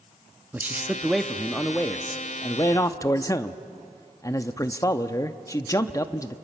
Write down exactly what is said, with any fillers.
But she slipped away from him unawares, and ran off towards home. And as the prince followed her, she jumped up into the